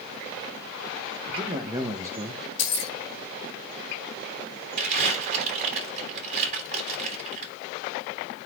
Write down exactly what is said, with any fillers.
I did not know I was doing.